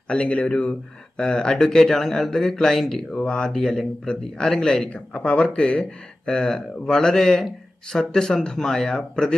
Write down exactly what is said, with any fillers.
അല്ലെങ്കിൽ ഒരു അഡ്വക്കേറ്റ് ആണെങ്കിൽ അയാളുടെ ക്ലയന്റ്, വാദി അല്ലെങ്കിൽ പ്രതി ആരെങ്കിലും ആയിരിക്കാം. അപ്പൊ അവർക്ക് വളരെ സത്യസന്ധമായ പ്രതി